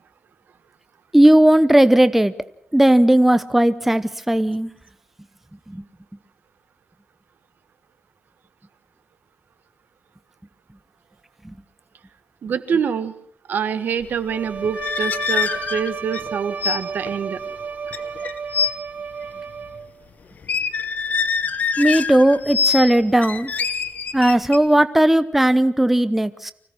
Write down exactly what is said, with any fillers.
You won't regret it. The ending was quite satisfying. Good to know. I hate uh, when a book just uh, fizzles out at the end. Me too, it's a letdown. Uh, so, what are you planning to read next?